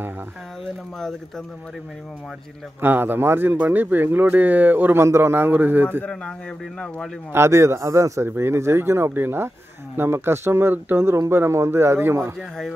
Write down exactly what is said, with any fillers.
அது நம்ம அதுக்கு தகுந்த மாதிரி மினிமம் மார்ஜின்ல ஆ அத மார்ஜின் பண்ணி இப்போ எங்களுடைய ஒரு மந்திரம் நாங்க ஒரு மந்திரம் நாங்க எப்படின்னா வால்யூம் அதேதான் அதான் சார் இப்போ இனி ஜெயிக்கணும் அப்படின்னா நம்ம கஸ்டமர்கிட்ட வந்து ரொம்ப நம்ம வந்து அதிகமா